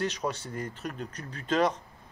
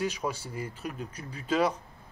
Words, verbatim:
Je crois que c'est des trucs de culbuteurs.